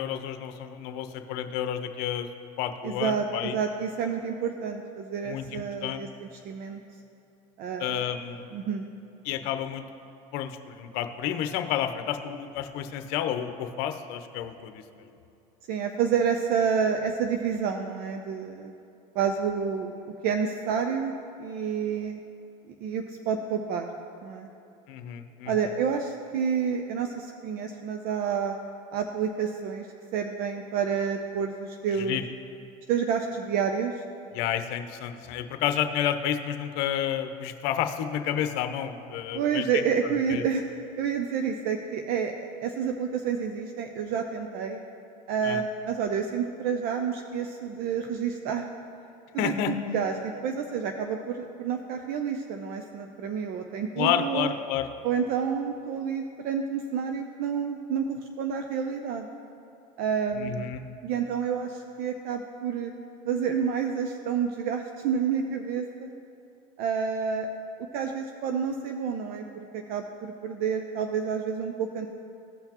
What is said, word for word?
euros hoje não, são, não vão ser quarenta euros daqui a quatro anos, Exato, para aí, exato. Isso é muito importante, fazer muito essa importante. esse investimento. Ah, hum, uhum, e acaba muito, pronto, por um bocado por aí, mas isso é um bocado à frente. Acho que, o- acho que o essencial, ou o que eu faço, acho que é o que eu disse mesmo. sim, é fazer essa essa divisão, não é, de faz o o que é necessário e e o que se pode poupar, não é? Uhum, Olha, uhum. eu acho que eu não sei se conheces, mas há há aplicações que servem para pôr os teus Gerir. os teus gastos diários. Ya, isso é interessante. Isso é- Eu por acaso já tinha olhado para isso, mas nunca pois, fa- faço tudo na cabeça à mão. eh, Pois, Mas é é é que eu interessante ia mesmo. eu ia dizer isso, é que é essas aplicações existem, eu já tentei, ah, Ah. mas olha, eu sinto que para já me esqueço de registar tudo aquilo que gasto e depois, ou seja, acaba por por não ficar realista, não é? Se não para mim ou tem tudo Claro, ou claro, claro. ou então estou ali perante um cenário que não que não corresponde à realidade. Hum, Uhum. e então eu acho que acabo por fazer mais a gestão dos gastos na minha cabeça. Ah, o que às vezes pode não ser bom, não é? Porque acabo por perder, talvez às vezes um pouco a